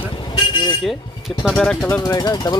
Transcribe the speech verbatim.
ये देखिए कितना प्यारा कलर रहेगा, डबल